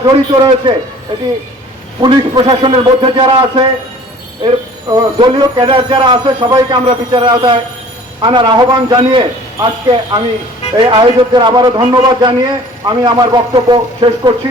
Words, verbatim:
জড়িত রয়েছে। এটি পুলিশ প্রশাসনের মধ্যে যারা আছে, এর দলীয় ক্যাডার যারা আছে, সবাইকে আমরা বিচারের আওতায় আনার আহ্বান জানিয়ে আজকে আমি এই আয়োজকদের আবারও ধন্যবাদ জানিয়ে আমি আমার বক্তব্য শেষ করছি।